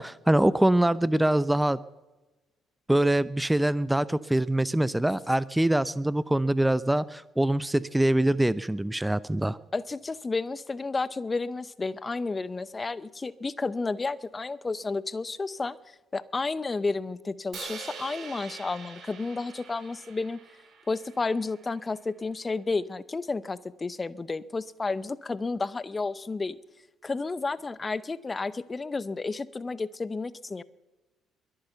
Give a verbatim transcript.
Hani o konularda biraz daha böyle bir şeylerin daha çok verilmesi mesela erkeği de aslında bu konuda biraz daha olumsuz etkileyebilir diye düşündüm iş hayatında. Açıkçası benim istediğim daha çok verilmesi değil, aynı verilmesi. Eğer iki, bir kadınla bir erkek aynı pozisyonda çalışıyorsa ve aynı verimlilikte çalışıyorsa aynı maaşı almalı. Kadının daha çok alması benim pozitif ayrımcılıktan kastettiğim şey değil. Hani kimsenin kastettiği şey bu değil. Pozitif ayrımcılık kadının daha iyi olsun değil. Kadını zaten erkekle erkeklerin gözünde eşit duruma getirebilmek için